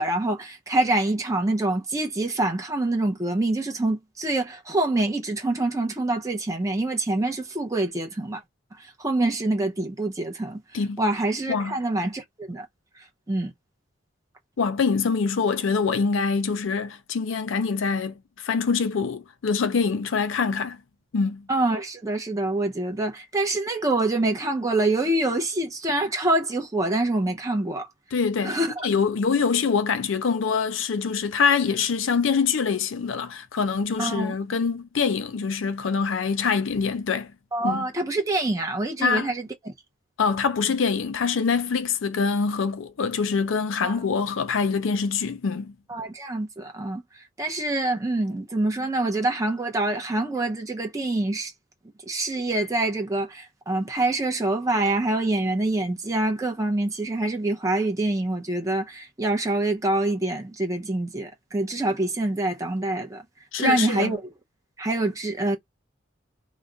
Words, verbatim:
然后开展一场那种阶级反抗的那种革命，就是从最后面一直冲冲冲冲到最前面，因为前面是富贵阶层嘛，后面是那个底部阶层。哇，还是看得蛮正面的。嗯，哇，被你这么一说，我觉得我应该就是今天赶紧再翻出这部老电影出来看看。嗯。嗯，是的，是的，我觉得，但是那个我就没看过了。鱿鱼游戏虽然超级火，但是我没看过。对对对，游鱿鱼游戏我感觉更多是就是它也是像电视剧类型的了，可能就是哦跟电影就是可能还差一点点。对，嗯，哦，它不是电影啊，我一直以为它它是电影。哦，它不是电影，它是 Netflix 跟和国呃就是跟韩国合拍一个电视剧。嗯。啊，这样子啊，但是嗯，怎么说呢？我觉得韩国导韩国的这个电影事事业，在这个呃拍摄手法呀，还有演员的演技啊各方面，其实还是比华语电影我觉得要稍微高一点这个境界，可至少比现在当代的。不知是的，道你还有是的。还有之呃